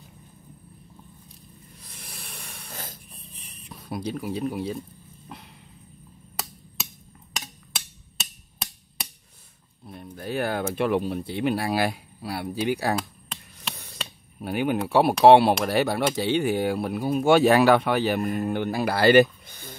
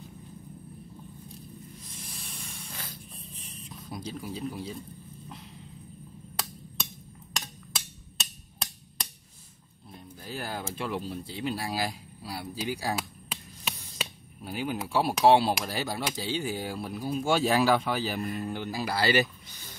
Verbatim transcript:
Còn dính, còn dính, còn dính. Để bạn chó lùn mình chỉ mình ăn đây, là mình chỉ biết ăn. Mà nếu mình có một con một mà để bạn đó chỉ thì mình cũng không có gì ăn đâu, thôi giờ mình mình ăn đại đi.